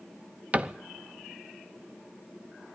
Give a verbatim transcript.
(no speech)